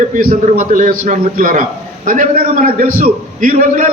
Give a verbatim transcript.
ఈ సందర్భంగా తెలియజేస్తున్నాను మిత్రులారా. అదేవిధంగా మనకు తెలుసు ఈ రోజులలో